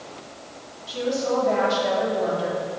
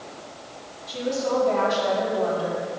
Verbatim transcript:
She was so abashed at her blunder